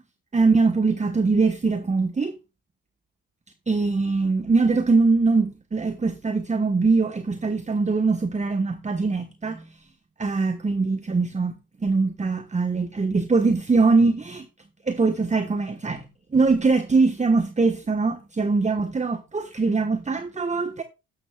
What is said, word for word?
eh, mi hanno pubblicato diversi racconti e mi hanno detto che non, non, eh, questa diciamo, bio e questa lista non dovevano superare una paginetta, eh, quindi cioè, mi sono tenuta alle, alle disposizioni e poi tu sai com'è, cioè, noi creativi siamo spesso, no? Ci allunghiamo troppo, scriviamo tante volte